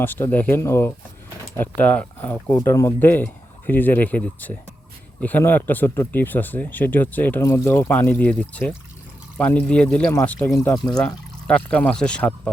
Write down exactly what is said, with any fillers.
মাছটা দেখেন ও একটা কৌটার মধ্যে ফ্রিজে রেখে দিচ্ছে। এখানেও একটা ছোট্ট টিপস আছে, সেটি হচ্ছে এটার মধ্যেও পানি দিয়ে দিচ্ছে। পানি দিয়ে দিলে মাছটা কিন্তু আপনারা টাটকা মাছের স্বাদ পাবেন।